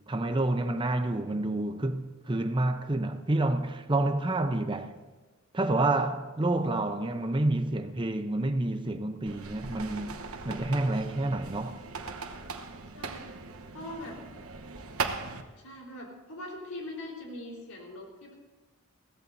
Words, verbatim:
ทำให้โลกเนี้ยมันน่าอยู่มันดูคึกคืนมากขึ้นอ่ะพี่ลองลองนึกภาพดีแบบถ้าสมมติว่าโลกเราเนี้ยมันไม่มีเสียงเพลงมันไม่มีเสียงดนตรีเนี้ยมันมันจะแห้งแล้งแค่ไหนเนาะเพราะว่าแบบใช่แบบเพราะว่าทุกที่ไม่ได้จะมีเสียงนกที่